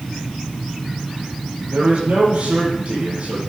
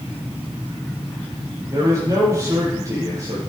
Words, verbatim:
There is no certainty in such